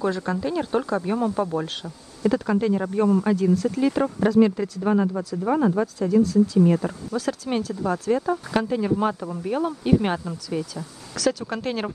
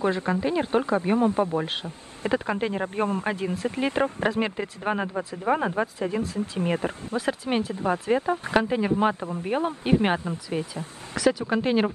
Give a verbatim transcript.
такой же контейнер, только объемом побольше. Этот контейнер объемом одиннадцать литров, размер тридцать два на двадцать два на двадцать один сантиметр. В ассортименте два цвета, контейнер в матовом белом и в мятном цвете. Кстати, у контейнеров